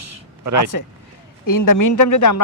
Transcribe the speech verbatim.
আছে। In the mean time যদি আমরা